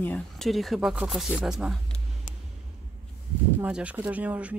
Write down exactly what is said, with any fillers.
Nie, czyli chyba kokos je wezmę. Madzia, szkoda, że nie możesz mi